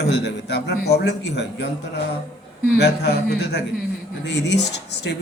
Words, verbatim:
হতে থাকবে। তো আপনার প্রবলেম কি হয়? যন্ত্রণা, ব্যথা হতে থাকে। যদি রিস্ট স্টেবল